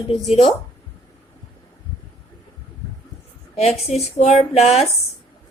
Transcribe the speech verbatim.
to zero, x square plus